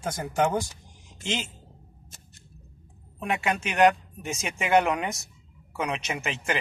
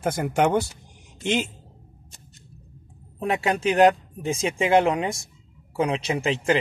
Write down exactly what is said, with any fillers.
centavos y una cantidad de siete galones con ochenta y tres.